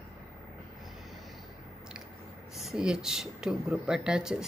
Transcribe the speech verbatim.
C H two group attaches